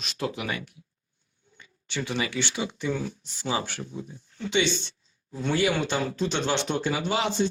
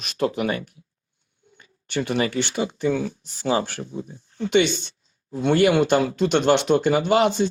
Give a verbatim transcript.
шток тоненький. Чим тоненький шток, тим слабше буде. Ну, тобто, в моєму там, тут два штоки на двадцять,